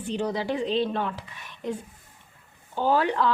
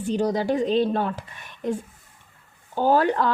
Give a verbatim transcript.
zero, that is A naught is all are